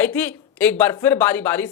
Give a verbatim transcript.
थी। एक बार फिर बारी बारी